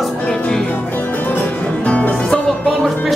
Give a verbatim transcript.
por aqui. Salva de palmas para